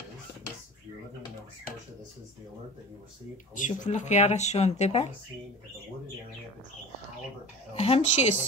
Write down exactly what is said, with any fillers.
شوفوا الخيار شلون ذبح. أهم شيء